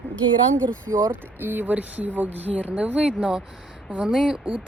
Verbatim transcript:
Гейрангерфьорд і верхівок гір не видно. Вони у